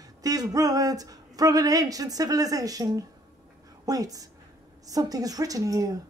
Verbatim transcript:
These ruins from an ancient civilization. Wait, something is written here.